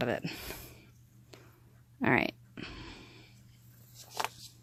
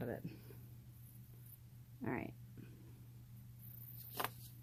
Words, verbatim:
of it. All right.